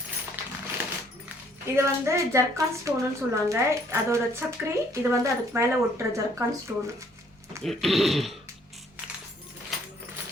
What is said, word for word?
இது வந்து ஜர்கான் ஸ்டோன்னு சொல்லுவாங்க. அதோட சக்கரை இது வந்து அதுக்கு மேலே ஒட்டுற ஜர்கான் ஸ்டோனு.